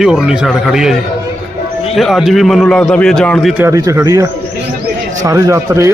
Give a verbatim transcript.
ਉਰਲੀ side ਖੜੀ ਹੈ ਜੀ। ਤੇ ਅੱਜ ਵੀ ਮੈਨੂੰ ਲੱਗਦਾ ਵੀ ਇਹ ਜਾਣ ਦੀ ਤਿਆਰੀ 'ਚ ਖੜੀ ਆ। ਸਾਰੇ ਯਾਤਰੀ